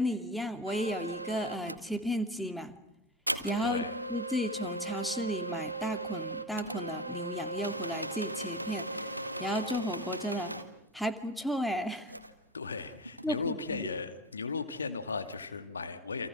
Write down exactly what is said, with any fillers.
你一样，我也有一个呃切片机嘛，然后是自己从超市里买大捆大捆的牛羊肉回来自己切片，然后做火锅真的还不错哎。对，牛肉片也牛肉片的话，就是买我也